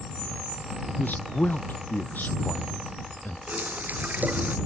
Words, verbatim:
He is thrilled to hear this reply. And